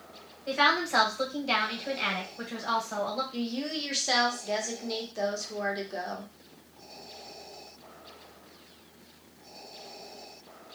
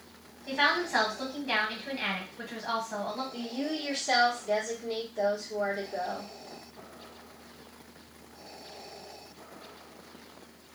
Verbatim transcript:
They found themselves looking down into an attic, which was also a look. You yourselves designate those who are to go.